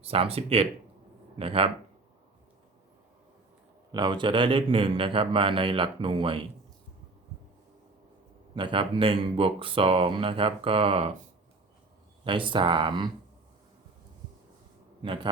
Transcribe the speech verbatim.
สามสิบเอ็ดนะครับเราจะได้เลขหนึ่งนะครับมาในหลักหน่วยนะครับหนึ่งบวกสองนะครับก็ได้สามนะครับ